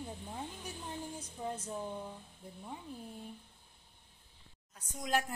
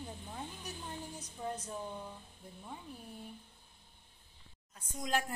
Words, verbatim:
Good morning, good morning, Espresso. Good morning. Kasulat na